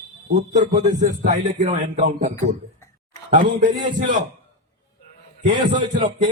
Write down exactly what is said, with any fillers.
উত্তরপ্রদেশের স্টাইলে কিরকম এনকাউন্টার করবে এবং বেরিয়েছিল কেস হয়েছিল।